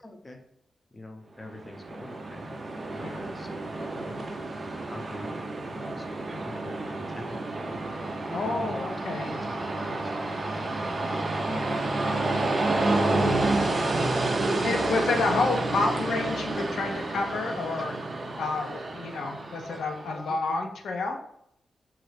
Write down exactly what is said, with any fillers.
Okay. You know, everything's going okay. So, I'm doing so we all really intend Oh, okay. It, was it a whole mountain range you were trying to cover, or uh, you know, was it a, a long trail?